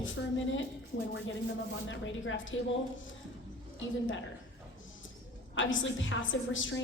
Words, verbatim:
for a minute when we're getting them up on that radiograph table, even better. Obviously, passive restraint